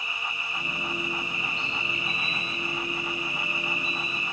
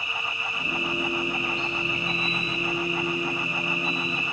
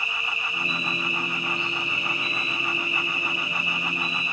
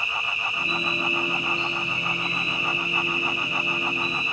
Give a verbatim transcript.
(no speech)